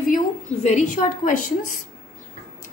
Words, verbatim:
You very short questions